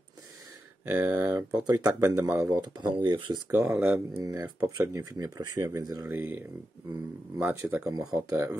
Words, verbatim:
Bo to i tak będę malował, to pomaluję wszystko, ale w poprzednim filmie prosiłem, więc jeżeli macie taką ochotę